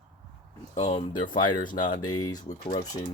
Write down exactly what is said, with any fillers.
um, their fighters nowadays with corruption.